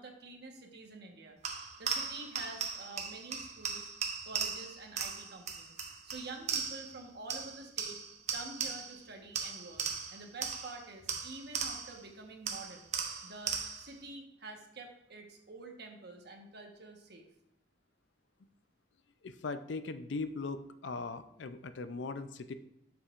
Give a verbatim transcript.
the cleanest cities in India. The city has uh, many schools, colleges and I T companies. So young people from all over the state come here to study and work. And the best part is, even after becoming modern, the city has kept its old temples and culture safe. If I take a deep look uh, at a modern city